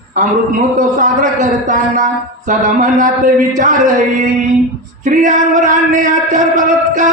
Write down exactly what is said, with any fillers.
अमृत महोत्सव साजरा करताना सदा मनात विचार येई, स्त्रियांवर अन्याय अत्याचार बलात्कार